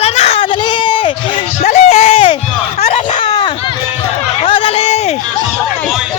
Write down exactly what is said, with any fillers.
Tara na, dali! Dali! Tara na! Oh, dali!